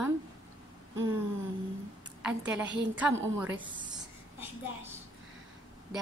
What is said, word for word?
امم انت الحين كم عمرك؟ إحدى عشر.